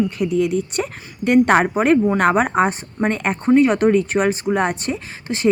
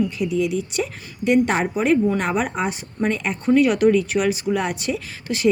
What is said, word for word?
মুখে দিয়ে দিচ্ছে। দেন তারপরে বোন আবার আস মানে এখনই যত রিচুয়ালসগুলো আছে তো সেই